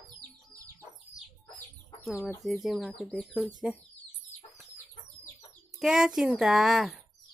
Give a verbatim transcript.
আমার জেজে মাকে দেখলছে কে চিন্তা